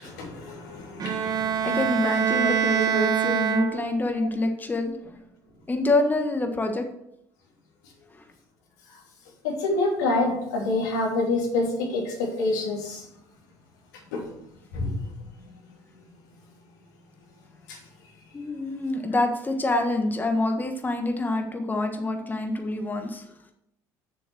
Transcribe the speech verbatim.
I can imagine the phase where it's a new client or intellectual internal project. It's a new client, uh, they have very specific expectations. Hmm, that's the challenge. I'm always find it hard to gauge what client truly wants.